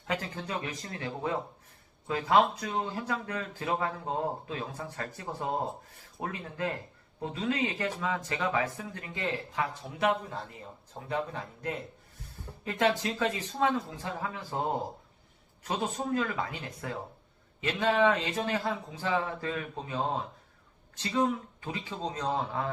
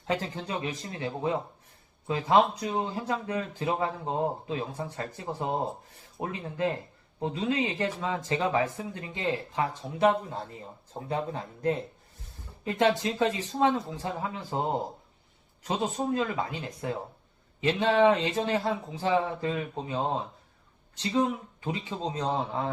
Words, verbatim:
하여튼 견적 열심히 내보고요. 저희 다음 주 현장들 들어가는 거 또 영상 잘 찍어서 올리는데, 뭐 누누이 얘기하지만 제가 말씀드린 게 다 정답은 아니에요. 정답은 아닌데, 일단 지금까지 수많은 공사를 하면서 저도 수업료를 많이 냈어요. 옛날 예전에 한 공사들 보면 지금 돌이켜보면 아